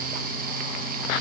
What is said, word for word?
(no speech)